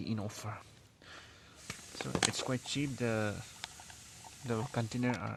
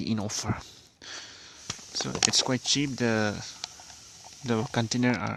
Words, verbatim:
in offer. So it's quite cheap. The the container are